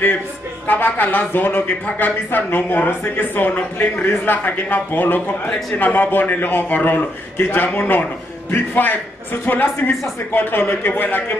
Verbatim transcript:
Kabaka la zono ke phakamisa nomoro se ke sono plain rizla ga ke na bolo complexion ama bone le overall ke jamonono big five se thola se wisa se kotlolo ke boela ke